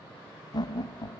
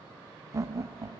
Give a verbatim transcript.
Mm, mm, mm.